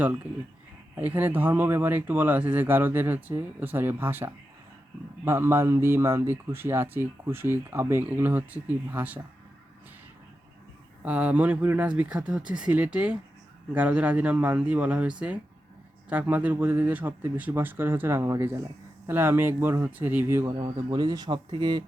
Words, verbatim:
দলকে নিয়ে। আর এখানে ধর্ম ব্যাপারে একটু বলা আছে যে গারোদের হচ্ছে সরি ভাষা, মান্দি মান্দি খুশি আচি খুশি আবেং এগুলো হচ্ছে কি ভাষা। মণিপুরী নাচ বিখ্যাত হচ্ছে সিলেটে, গারোদের আদি নাম মান্দি বলা হয়েছে। চাকমাদের উপজাতিদের সবথেকে বেশি বাস করে হচ্ছে রাঙামাটি জেলায়। তাহলে আমি একবার হচ্ছে রিভিউ করার মতো বলি যে সব থেকে